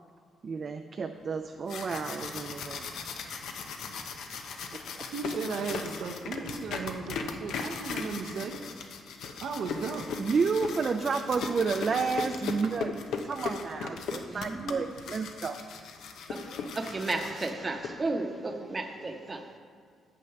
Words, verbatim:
You done kept us for a while. I was done. You finna drop us with a last nut. Come on now. Like that. Let's go. Up, up your mouth, say something. Ooh, up your mouth, say something.